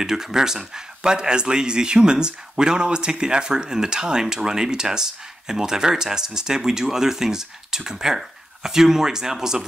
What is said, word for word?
to do a comparison. But as lazy humans, we don't always take the effort and the time to run A B tests and multivariate tests. Instead, we do other things to compare. A few more examples of